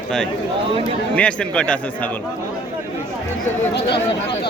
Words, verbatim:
তাই নিয়ে আসছেন কয়টা আছে ছাগল?